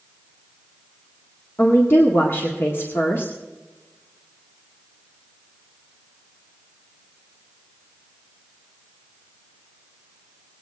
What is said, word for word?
Only do wash your face first.